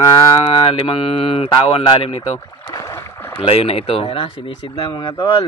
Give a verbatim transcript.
Mga limang tao ang lalim nito. Layo na ito. Ayun na, sinisid na mga tol.